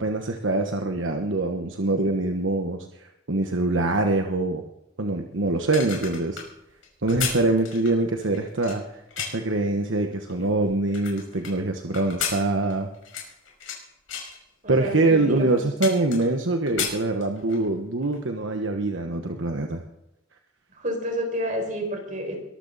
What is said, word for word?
apenas se está desarrollando, aún son organismos unicelulares o, bueno, no lo sé, ¿me entiendes? No necesariamente tienen que ser esta, esta creencia de que son ovnis, tecnología súper avanzada. Pero es que el universo es tan inmenso que, que la verdad dudo, dudo que no haya vida en otro planeta. Justo eso te iba a decir, porque